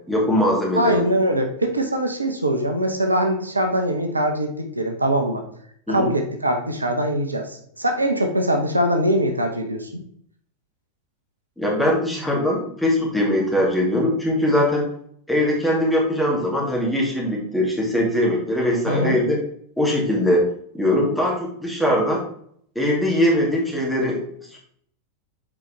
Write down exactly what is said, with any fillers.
Yapım malzemeleri. Aynen öyle. Peki sana şey soracağım. Mesela hani dışarıdan yemeği tercih ettik diyelim, tamam mı? Hı hı. Kabul ettik artık dışarıdan yiyeceğiz. Sen en çok mesela dışarıdan ne yemeği tercih ediyorsun? Ya ben dışarıdan fast food yemeyi tercih ediyorum. Çünkü zaten evde kendim yapacağım zaman hani yeşilliktir, işte sebze yemekleri Hı vesaire hı. evde o şekilde yiyorum. Daha çok dışarıda evde yiyemediğim şeyleri